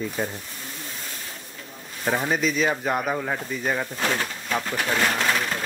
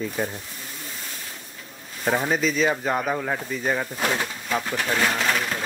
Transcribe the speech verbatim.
Speaker है, रहने दीजिए। आप ज़्यादा उलट दीजिएगा तो फिर आपको सरियाना भी पड़ेगा।